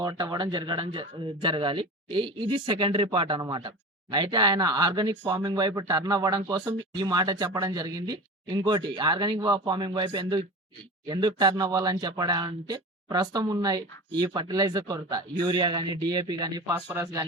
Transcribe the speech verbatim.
Out అవ్వడం జరగడం జరగాలి. ఇది సెకండరీ పార్ట్ అనమాట. అయితే ఆయన ఆర్గానిక్ ఫార్మింగ్ వైపు టర్న్ అవ్వడం కోసం ఈ మాట చెప్పడం జరిగింది. ఇంకోటి ఆర్గానిక్ ఫార్మింగ్ వైపు ఎందుకు ఎందుకు టర్న్ అవ్వాలని చెప్పడం అంటే ప్రస్తుతం ఉన్న ఈ ఫర్టిలైజర్ కొరత, యూరియా కానీ, డిఏపి కానీ, ఫాస్ఫరస్ కానీ